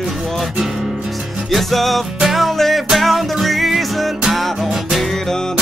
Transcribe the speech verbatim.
Yes, I finally found the reason I don't need an